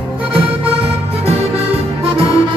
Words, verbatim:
(no speech)